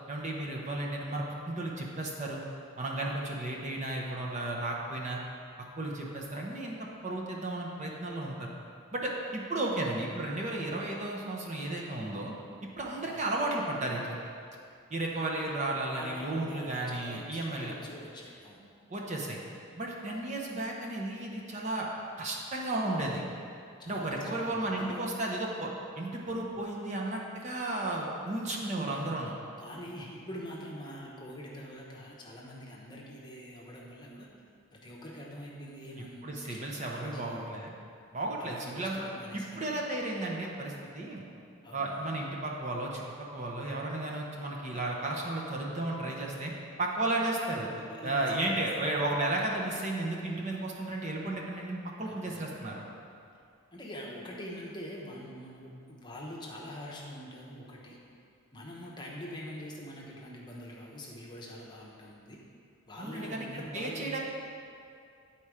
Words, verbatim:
ఏవండీ మీరు ఇవ్వాలండి అని మన పక్కింటోళ్ళకి చెప్పేస్తారు. మనం గాని కొంచెం లేట్ అయినా ఇవ్వడం లా రాకపోయినా పక్కోళ్ళకి చెప్పేస్తారు. అన్నీ ఇంత పరువు తీద్దామనే ప్రయత్నాల్లో ఉంటారు. బట్ ఇప్పుడు ఓకేనండి. ఇప్పుడు రెండు వేల ఇరవై ఐదో సంవత్సరం ఏదైతే ఉందో ఇప్పుడు అందరికి అలవాట్లు పడ్డారు ఇట్లా. ఈ రికవరీ రావాలని లోన్‌లు గాని, ఈఎంఐలు వచ్చేసాయి. బట్ టెన్ ఇయర్స్ బ్యాక్ అనేది ఇది చాలా కష్టంగా ఉండేది. అంటే ఒక రికవరీ వాళ్ళు మన ఇంటికొస్తే అదేదో పొ ఇంటి పరువు పోయింది అన్నట్టుగా ఊహించుకునేవారు అందరూను. కానీ ఇప్పుడు మాత్రం మా కోవిడ్ తర్వాత చాలా మందికి అందరికీ ఇది అవ్వడం వల్ల కూడా ప్రతి ఒక్కరికి అర్థమైపోయింది. ఏమన్ ఇప్పుడు సిబిల్స్ ఎవరివి బాగోట్లేదు. బాగోట్లేదు సిబిల్ అసలు ఇప్పుడెలా తయారైందంటే పరిస్థితి ఆహ్, మన ఇంటి పక్క వాళ్ళో, చుట్టుపక్క వాళ్ళో ఎవరైనా గాని వచ్చి మనకి ఇలా కరెక్షన్‌లో కలుద్దామని ట్రై చేస్తే పక్క వాళ్ళనేస్తారు. ఆహ్, ఏంటి ఒక నెల కదా మిస్ అయింది ఎందుకు ఇంటి మీదకొస్తున్నారంటే ఎళ్ళిపోండి ఎక్కడి నుండి పక్కోళ్ళకి విసిరేస్తున్నారు. అంటే ఇగ ఒకటేంటంటే మనం వాళ్ళు చాలా హార్ష్‌గా ఉంటారు ఒకటి. మనము టైమ్‌లీ పేమెంట్ చేస్తే మనకి ఇట్లాంటి ఇబ్బందులు రావు. సిబిల్ కూడా చాలా బాగుంటుంది. వాళ్ళు ఆల్రెడీ గాని ఇక్కడ పే చేయడానికి